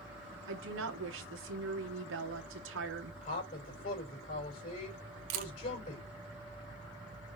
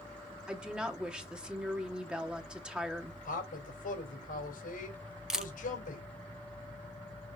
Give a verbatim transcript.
I do not wish the Signorini Bella to tire. Pop at the foot of the Palisade was jumping.